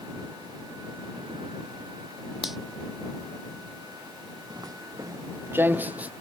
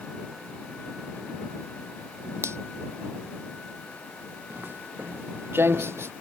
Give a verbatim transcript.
Jenks